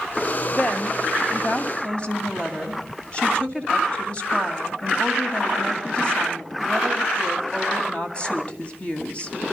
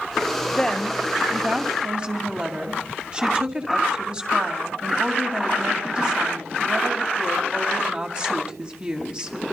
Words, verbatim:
Then, without closing the letter, she took it up to the squire in order that it might be decided whether it would or would not suit his views.